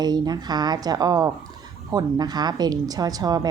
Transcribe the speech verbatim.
นะคะจะออกผลนะคะเป็นช่อๆแบบ